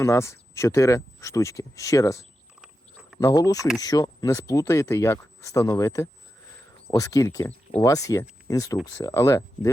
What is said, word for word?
У нас чотири штучки. Ще раз наголошую, що не сплутаєте, як встановити, оскільки у вас є інструкція. Але